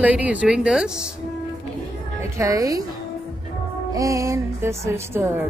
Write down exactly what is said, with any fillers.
Lady is doing this. Okay. And this is the